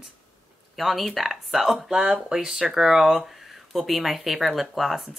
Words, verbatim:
y'all need that. So Love Oyster Girl will be my favorite lip gloss in